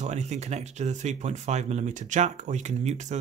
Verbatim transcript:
or anything connected to the three point five millimeter jack, or you can mute those